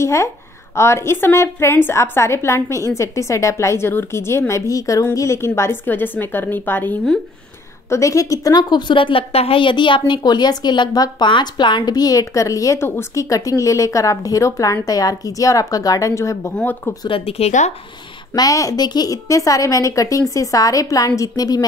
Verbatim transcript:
है। और इस समय फ्रेंड्स आप सारे प्लांट में इंसेक्टिसाइड अप्लाई जरूर कीजिए। मैं भी करूंगी, लेकिन बारिश की वजह से मैं कर नहीं पा रही हूँ। तो देखिए कितना खूबसूरत लगता है। यदि आपने कोलियस के लगभग पांच प्लांट भी ऐड कर लिए तो उसकी कटिंग ले लेकर आप ढेरों प्लांट तैयार कीजिए और आपका गार्डन जो है बहुत खूबसूरत दिखेगा। मैं देखिए इतने सारे मैंने कटिंग से सारे प्लांट जितने भी